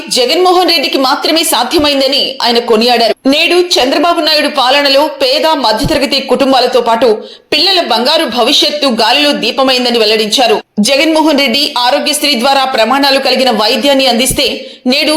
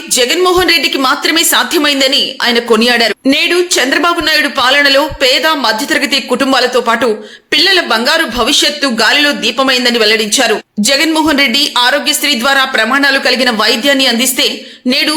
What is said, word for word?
జగన్మోహన్ రెడ్డికి మాత్రమే సాధ్యమైందని ఆయన కొనియాడారు. నేడు చంద్రబాబు నాయుడు పాలనలో పేద మధ్యతరగతి కుటుంబాలతో పాటు పిల్లల బంగారు భవిష్యత్తు గాలిలో దీపమైందని వెల్లడించారు. జగన్మోహన్ రెడ్డి ఆరోగ్యశ్రీ ద్వారా ప్రమాణాలు కలిగిన వైద్యాన్ని అందిస్తే నేడు